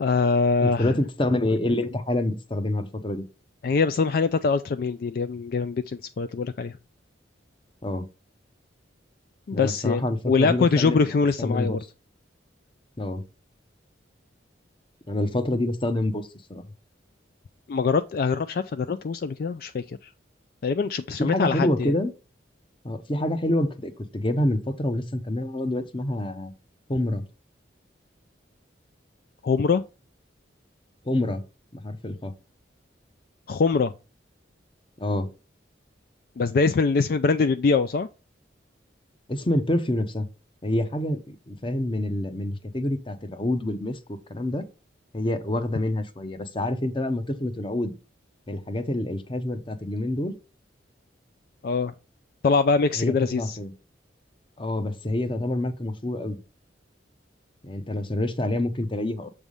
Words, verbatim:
انت آه دلوقتي بتستخدم ايه؟ ايه اللي انت حالا بتستخدمها الفترة دي؟ هي بستخدم حاليا بتاعت الالترا ميل دي، اللي هي من جايه من بيج انسباير اللي بقول لك عليها. اه. انا بس يعني، الصراحة الفترة دي والاكوا دي جو بستخدم برفيوم لسه بستخدم معايا برضه. بوس. اه. انا الفترة دي بستخدم بوس الصراحة. ما جربت اجرب، مش عارف جربت بوس قبل كده، مش فاكر. تقريبا ش- في شميتها حاجة على حد حلوة يعني. كده. اه، في حاجة حلوة كنت كنت جايبها من فترة ولسه مكملها لغاية دلوقتي، اسمها حمرة. خمره. حمرة بحرف الخاء. خمره. اه. بس ده اسم الاسم البراند اللي بتبيعه صح؟ اسم البرفيوم نفسها. هي حاجة، فاهم، من ال... من الكاتيجوري بتاعت العود والمسك والكلام ده. هي واخدة منها شوية، بس عارف انت بقى لما تخلط العود، الحاجات ال- الكاجوال بتاعت اليومين دول. اه، طلع بقى ميكس هي كده بتطلع لذيذ. كده. اه، بس هي تعتبر ماركة مشهورة قوي. يعني انت لو سرشت عليها ممكن تلاقيها.